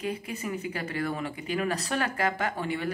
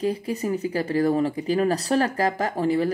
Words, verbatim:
¿Qué, qué significa el periodo uno? Que tiene una sola capa o nivel de